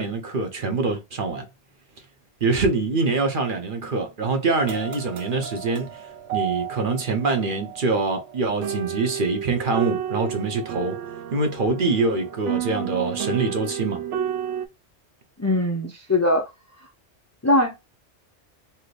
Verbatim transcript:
年的课全部都上完，也就是你一年要上两年的课，然后第二年一整年的时间，你可能前半年就要要紧急写一篇刊物，然后准备去投，因为投递也有一个这样的审理周期嘛。嗯，是的。那